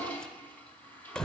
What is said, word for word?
(no speech)